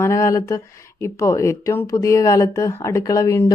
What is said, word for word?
വർത്തമാനകാലത്ത് ഇപ്പോൾ ഏറ്റവും പുതിയ കാലത്ത് അടുക്കള വീണ്ടും